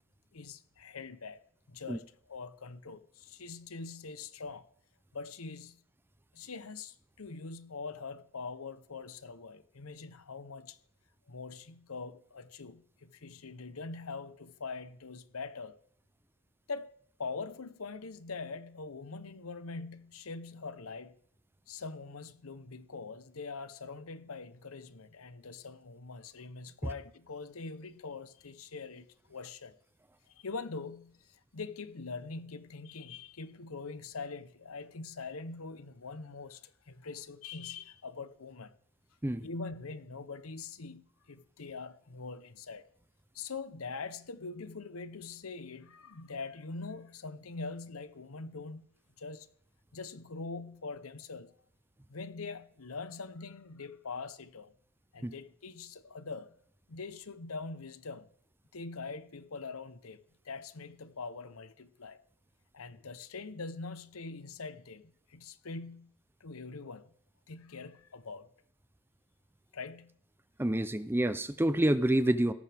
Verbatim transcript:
is held back, judged, or controlled, she still stays strong. But she is she has to use all her power for survive. Imagine how much more she could achieve if she she didn't have to fight those battles. The powerful point is that a woman environment shapes her life. Some women bloom because they are surrounded by encouragement, and the some women remain quiet because they every thoughts they share it question. Even though they keep learning, keep thinking, keep growing silently. I think silent grow in one most impressive things about women, Hmm. even when nobody see if they are involved inside. So that's the beautiful way to say it, that you know something else, like women don't just just grow for themselves. When they learn something, they pass it on, and they teach other. They shoot down wisdom. They guide people around them. That's make the power multiply, and the strength does not stay inside them. It spread to everyone they care about, right? Amazing. Yes, totally agree with you.